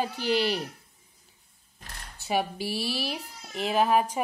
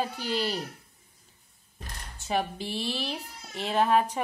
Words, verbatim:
रखिए छब्बीस, ये रहा